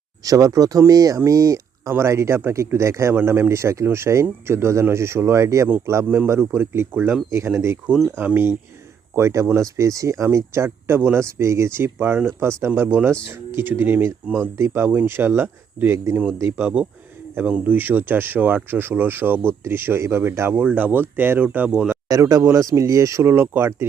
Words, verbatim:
সবার প্রথমে আমি আমার আইডিটা আপনাকে একটু দেখাই। আমার নাম এমডি শাকিল হোসাইন, চোদ্দো হাজার নয়শো ষোলো আইডি এবং ক্লাব মেম্বার উপরে ক্লিক করলাম। এখানে দেখুন আমি কয়টা বোনাস পেয়েছি। আমি চারটা বোনাস পেয়ে গেছি। পাঁচ নাম্বার বোনাস কিছুদিনের মধ্যেই পাবো ইনশাল্লাহ, দুই একদিনের মধ্যেই পাবো। এবং দুইশো, চারশো, আটশো, ষোলোশো, বত্রিশশো এভাবে ডাবল ডাবল তেরোটা বোনাস তেরোটা বোনাস মিলিয়ে ষোলো লক্ষ আটত্রিশ